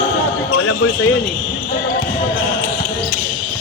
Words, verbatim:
Walang bulsa yun eh.